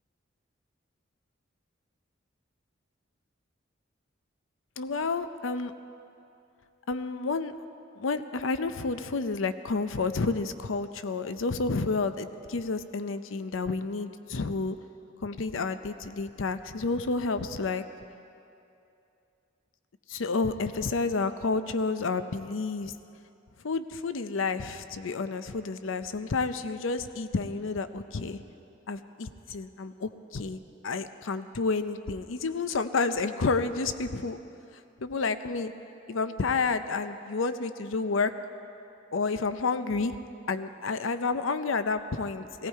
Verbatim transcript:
Well, um, um, one, one. I know food. Food is like comfort. Food is culture. It's also fuel. It gives us energy that we need to complete our day-to-day tasks. It also helps to like to oh, emphasize our cultures, our beliefs. Food, food is life. To be honest, food is life. Sometimes you just eat and you know that okay, I've eaten, I'm okay, I can't do anything. It even sometimes encourages people, people like me. If I'm tired and you want me to do work, or if I'm hungry and I, if I'm hungry at that point,